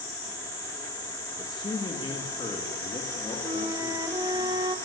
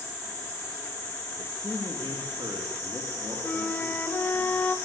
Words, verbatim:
Assuming the inferred, let's walk this way.